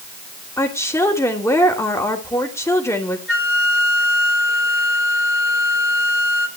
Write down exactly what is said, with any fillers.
Our children, where are our poor children with